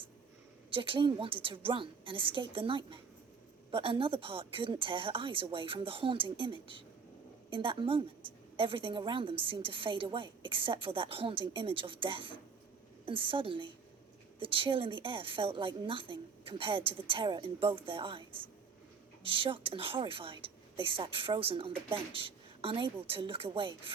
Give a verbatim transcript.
Jacqueline wanted to run and escape the nightmare, but another part couldn't tear her eyes away from the haunting image. In that moment, everything around them seemed to fade away, except for that haunting image of death. And suddenly, the chill in the air felt like nothing compared to the terror in both their eyes. Shocked and horrified, they sat frozen on the bench, unable to look away from